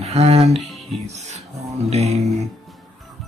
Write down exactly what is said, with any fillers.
hand, he's holding